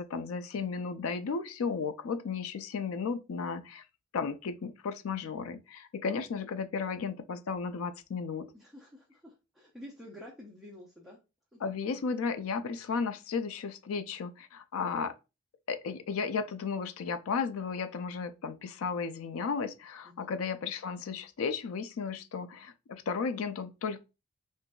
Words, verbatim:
там за семь минут дойду, всё ок. Вот мне еще семь минут на там какие-то форс-мажоры. И, конечно же, когда первый агент опоздал на двадцать минут Весь твой график сдвинулся, да? А весь мой дра я пришла на следующую встречу, а, э, я я-то думала, что я опаздываю, я там уже там писала, извинялась. А Мгм. когда я пришла на следующую встречу, выяснилось, что второй агент, он толь